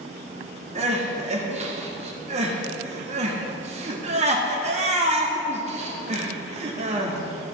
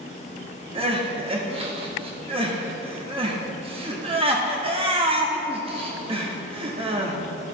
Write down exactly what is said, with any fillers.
(no speech)